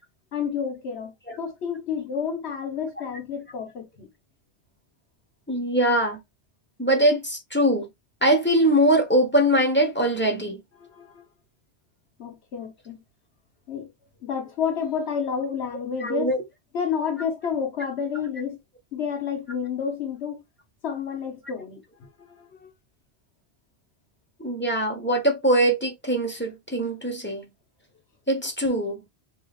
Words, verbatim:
and joke around. Those things they don't always translate perfectly. Yeah, but it's true. I feel more open minded already. Okay, okay. I- That's what about I love languages. They're not just a vocabulary list, they are like windows into someone else's story. Yeah, what a poetic thing, should, thing to say. It's true.